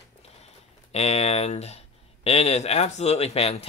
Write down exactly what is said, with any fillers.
And it is absolutely fantastic.